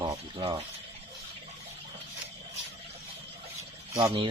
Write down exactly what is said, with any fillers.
รอบอีกรอบรอบนี้